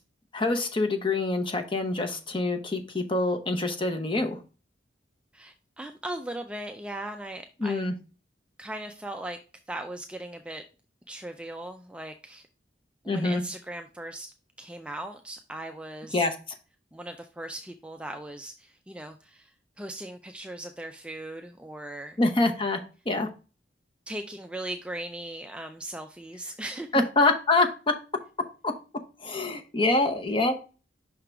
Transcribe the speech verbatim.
host to a degree and check in just to keep people interested in you. Um, a little bit, yeah, and I I Mm, kind of felt like that was getting a bit trivial. Like when mhm. Instagram first came out, I was Yes. one of the first people that was, you know, posting pictures of their food or Yeah. taking really grainy um, selfies. Yeah, yeah.